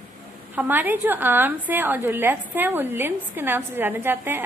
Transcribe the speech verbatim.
हमारे जो आर्म्स हैं और जो लेग्स हैं वो लिम्ब्स के नाम से जाने जाते हैं।